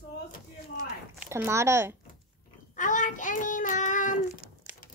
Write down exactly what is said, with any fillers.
sauce do you like? Tomato. I like any, Mum.